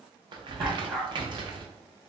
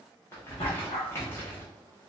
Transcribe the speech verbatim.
(no speech)